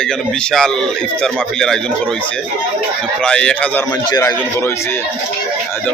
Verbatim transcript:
এখানে বিশাল ইফতার মাহফিলের আয়োজন করা হয়েছে, প্রায় এক হাজার মানুষের আয়োজন করা হয়েছে।